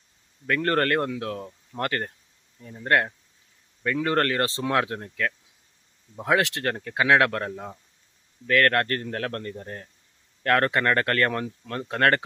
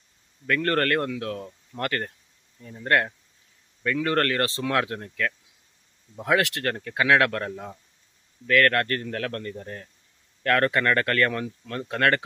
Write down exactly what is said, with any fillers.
ಬೆಂಗಳೂರಲ್ಲಿ ಒಂದು ಮಾತಿದೆ, ಏನಂದರೆ ಬೆಂಗಳೂರಲ್ಲಿರೋ ಸುಮಾರು ಜನಕ್ಕೆ, ಬಹಳಷ್ಟು ಜನಕ್ಕೆ ಕನ್ನಡ ಬರಲ್ಲ, ಬೇರೆ ರಾಜ್ಯದಿಂದೆಲ್ಲ ಬಂದಿದ್ದಾರೆ, ಯಾರು ಕನ್ನಡ ಕಲಿಯ ಮನ್ ಕನ್ನಡ